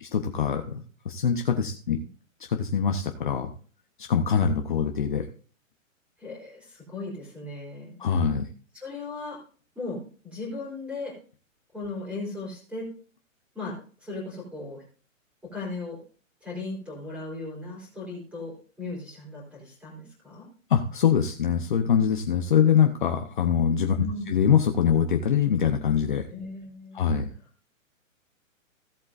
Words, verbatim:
人とか、普通に地下鉄に地下鉄にいましたから、しかもかなりのクオリティで。へえ、すごいですね。はい。それはもう自分でこの演奏して、まあ、それこそこう、お金をチャリンともらうようなストリートミュージシャンだったりしたんですか？あ、そうですね。そういう感じですね。それでなんか、あの、自分の うん。シーディー もそこに置いてたりみたいな感じで、へえ。はい。